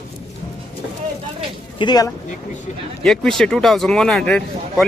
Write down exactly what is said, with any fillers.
किती गेला एकवीसशे टू थाउजंड वन हंड्रेड